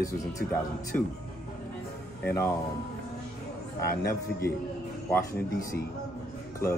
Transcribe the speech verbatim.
This was in two thousand two. And um, I never forget, Washington, D C, Club